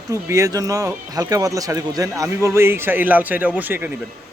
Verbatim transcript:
একটু বিয়ের জন্য হালকা পাতলা শাড়ি খুঁজেন, আমি বলবো এই এই লাল শাড়িটা অবশ্যই একটা নেবেন।